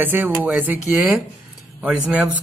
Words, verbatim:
ऐसे वो ऐसे किए और इसमें अब